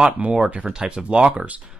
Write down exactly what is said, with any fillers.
lot more different types of lockers.